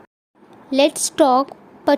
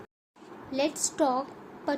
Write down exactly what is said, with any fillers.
Let's talk